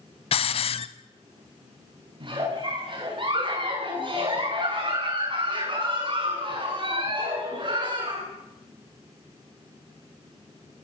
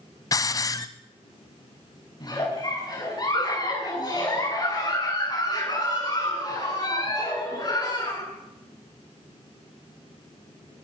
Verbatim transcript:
(no speech)